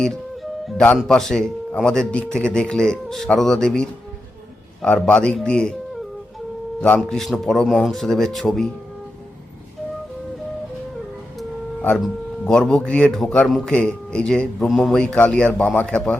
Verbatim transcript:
ডান পাশে আমাদের দিক থেকে দেখলে সারদা দেবীর, আর বাদিক দিয়ে রামকৃষ্ণ পরমহংসদেবের ছবি। আর গর্ভগৃহে ঢোকার মুখে এই যে ব্রহ্মময়ী কালী আর বামা খ্যাপা।